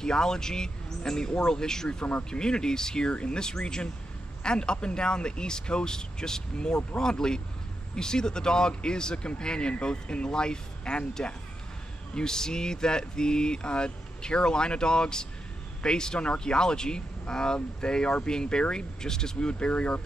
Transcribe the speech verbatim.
archaeology and the oral history from our communities here in this region and up and down the East Coast just more broadly, you see that the dog is a companion both in life and death. You see that the uh, Carolina dogs, based on archaeology, uh, they are being buried just as we would bury our